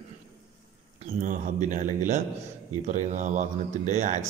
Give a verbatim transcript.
ഹബിനെ അല്ലെങ്കിൽ ഈ പറയുന്ന വാഹനത്തിൻ്റെ ആക്സിസ്